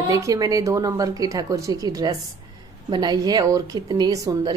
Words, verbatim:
देखिए मैंने दो नंबर की ठाकुर जी की ड्रेस बनाई है और कितनी सुंदर